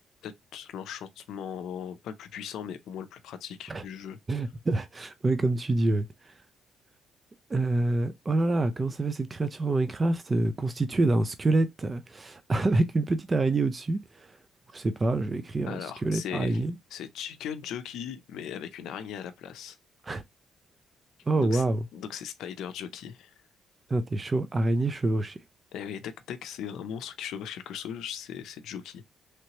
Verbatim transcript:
Peut-être l'enchantement, pas le plus puissant, mais au moins le plus pratique du jeu. Ouais, comme tu dis, ouais. Euh, oh là là, comment s'appelle cette créature dans Minecraft euh, constituée d'un squelette euh, avec une petite araignée au-dessus? Je sais pas, je vais écrire un Alors, squelette c'est araignée. c'est Chicken Jockey, mais avec une araignée à la place. Oh Donc, c- waouh, donc c'est Spider Jockey. putain, t'es chaud, araignée chevauchée. Et oui, tac tac, c'est un monstre qui chevauche quelque chose, c'est c'est Jockey.